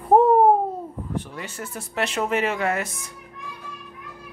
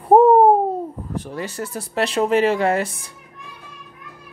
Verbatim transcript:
Whew. So this is the special video, guys.